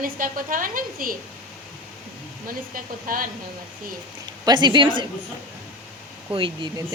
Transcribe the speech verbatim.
મનીષ કાકો થવાના ને સીએ મનીષ કાકો થવાના અમાર સીએ પછી ભીમ કોઈ દી